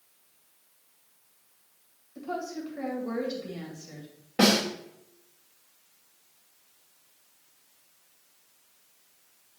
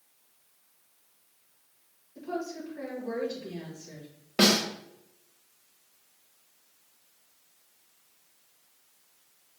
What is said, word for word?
Suppose her prayer were to be answered.